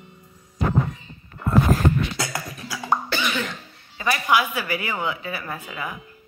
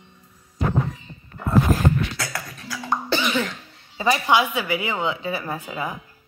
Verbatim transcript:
If I pause the video, will it, did it mess it up?